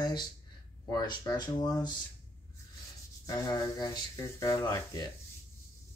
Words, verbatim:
guys, for special ones. I hope you guys could like it.